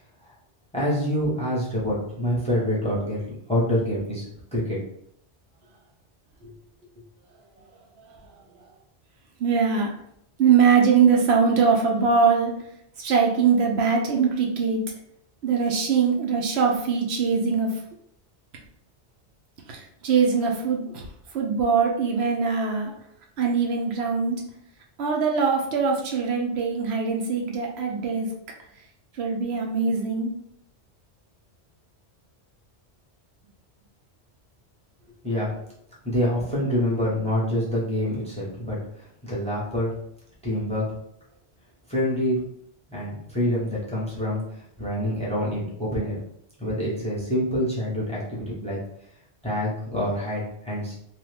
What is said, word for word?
As you asked about my favorite outdoor outdoor game is cricket. Yeah, imagining the sound of a ball striking the bat in cricket, the rushing rush of feet chasing a f- chasing a foot, football, even uh, uneven ground, or the laughter of children playing hide and seek da- at desk. It will be amazing. Yeah, they often remember not just the game itself, but the laughter, teamwork, friendly, and freedom that comes from running around in open air. Whether it's a simple childhood activity like tag or hide and